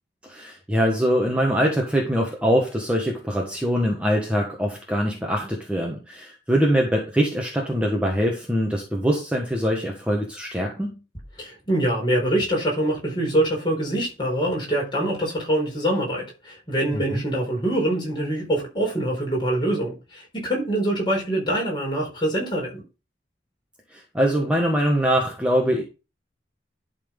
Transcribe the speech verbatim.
Ja, also in meinem Alltag fällt mir oft auf, dass solche Kooperationen im Alltag oft gar nicht beachtet werden. Würde mehr Berichterstattung darüber helfen, das Bewusstsein für solche Erfolge zu stärken? Ja, mehr Berichterstattung macht natürlich solche Erfolge sichtbarer und stärkt dann auch das Vertrauen in die Zusammenarbeit. Wenn Mhm. Menschen davon hören, sind sie natürlich oft offener für globale Lösungen. Wie könnten denn solche Beispiele deiner Meinung nach präsenter werden? Also meiner Meinung nach glaube